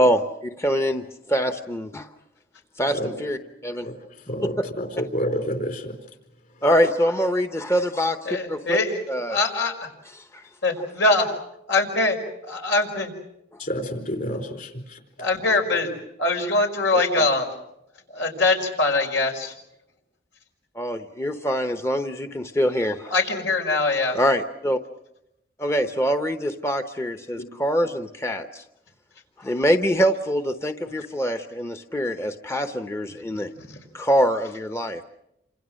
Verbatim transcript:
Oh, you're coming in fast and fast and furious, Kevin. All right, so I'm gonna read this other box here real quick. Uh, uh, uh, no, I'm here. I'm here. I'm here, but I was going through like a a dead spot, I guess. Oh, you're fine as long as you can still hear. I can hear now, yeah. All right, so okay, so I'll read this box here. It says cars and cats. It may be helpful to think of your flesh and the spirit as passengers in the car of your life.